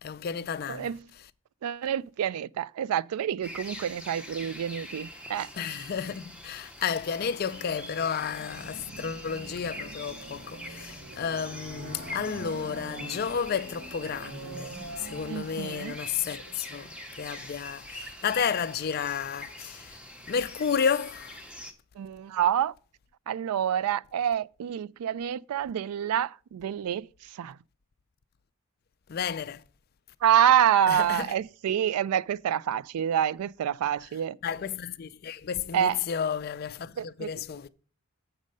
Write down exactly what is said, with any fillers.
È un pianeta Non è, nano. non è il pianeta, esatto, vedi che comunque ne sai pure i pianeti. Eh, Eh, pianeti ok, però a- astrologia proprio poco. Ehm, allora, Giove è troppo grande, secondo me mhm. non ha senso che abbia... La Terra gira... Mercurio? No, allora è il pianeta della bellezza. Venere. Ah, eh sì, e beh, questa era facile, dai, questa era facile. Dai, questo sì, sì, questo Eh, indizio mi ha, mi ha fatto capire subito.